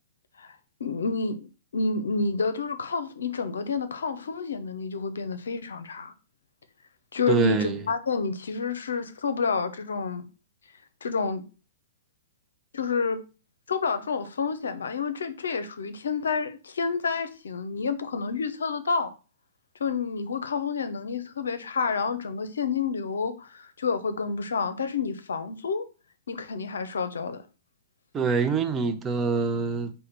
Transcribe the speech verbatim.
你你你的就是抗你整个店的抗风险能力就会变得非常差。就是你这对。家店你其实是受不了这种这种就是受不了这种风险吧，因为这这也属于天灾天灾型，你也不可能预测得到，就是你会抗风险能力特别差，然后整个现金流就也会跟不上，但是你房租你肯定还是要交的。对，因为你的